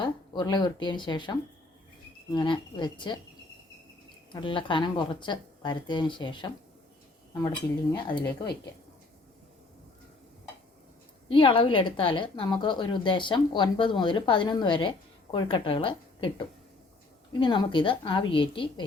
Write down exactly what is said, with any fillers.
ഉരുള ഉരുട്ടിയതിന് ശേഷം ഇങ്ങനെ വെച്ച് നല്ല കനം കുറച്ച് പരത്തിയതിന് ശേഷം നമ്മുടെ ഫില്ലിങ് അതിലേക്ക് വയ്ക്കാം. ഈ അളവിലെടുത്താൽ നമുക്ക് ഒരു ഉദ്ദേശം ഒൻപത് മുതൽ പതിനൊന്ന് വരെ കൊഴുക്കട്ടകൾ കിട്ടും. ഇനി നമുക്കിത് ആവി കയറ്റി വയ്ക്കാം.